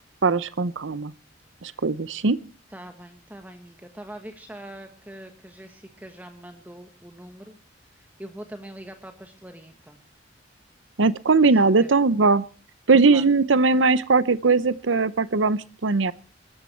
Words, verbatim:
Paras com calma as coisas, sim? Tá bem, tá bem, amiga. Estava a ver que, já, que, que a Jéssica já me mandou o número. Eu vou também ligar para a pastelaria então. É de combinado, então vá. Depois Vá. diz-me também mais qualquer coisa para, para acabarmos de planear.